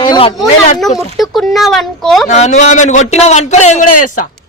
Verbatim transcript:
నువ్వు నన్ను ముట్టుకున్నావనుకో, నువ్వు ఆమెను కొట్టినావు అనుకో, నేను కూడా చేస్తా.